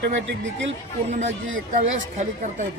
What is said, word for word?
Automatic देखील पूर्ण magazine एका वेळेस खाली करता येते.